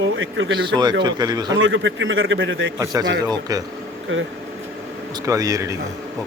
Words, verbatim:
Actual calibration हम लोग जो फैक्ट्री में करके भेजे थे। अच्छा अच्छा ओके, उसके बाद ये रेडी है।